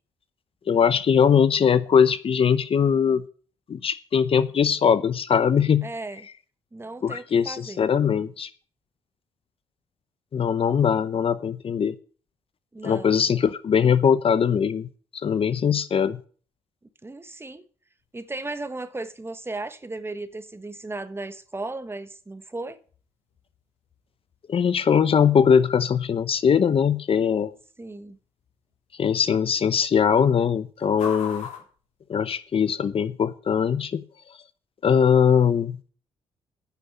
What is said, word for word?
Eu acho que realmente é coisa de gente que não, tipo, tem tempo de sobra, sabe? É, não tem o que Porque, fazer. sinceramente, não, não dá, não dá pra entender. É uma coisa Não. assim que eu fico bem revoltado mesmo, sendo bem sincero. Hum, Sim. E tem mais alguma coisa que você acha que deveria ter sido ensinado na escola, mas não foi? A gente falou já um pouco da educação financeira, né? Que é, Sim. que é assim, essencial, né? Então, eu acho que isso é bem importante. Ahn,